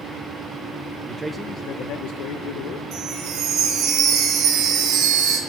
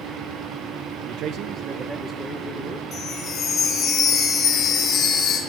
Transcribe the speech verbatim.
Tracy, so the head was going through the roof.